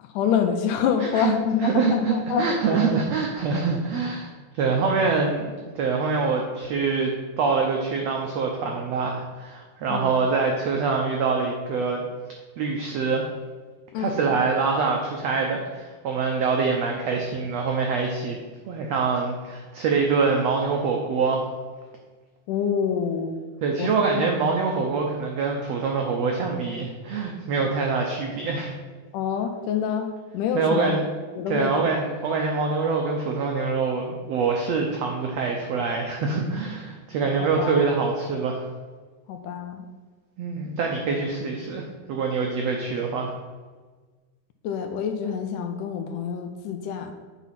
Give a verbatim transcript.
好冷的笑话。对，后面对后面我去报了个去纳木错团吧，然后嗯在车上遇到了一个律师，他是嗯来拉萨尔出差的，我们聊得也蛮开心的，后面还一起晚上吃了一顿牦牛火锅。哦，对，其实我感觉牦牛火锅可能跟普通的火锅相比没有太大区别。哦，真的没有对，什么特我感，别的对啊，我味道。感我感觉牦牛肉跟普通的牛肉我是尝不太出来，就感觉没有特别的好吃吧。好吧，嗯，但你可以去试一试，如果你有机会去的话。对，我一直很想跟我朋友自驾，